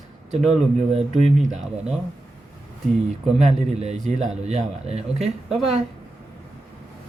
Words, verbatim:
ကျွန်တော်လိုမျိုးပဲတွေးမိတာပေါ့နော်ဒီ comment လေးတွေလည်းရေးလာလို့ရပါတယ် okay bye bye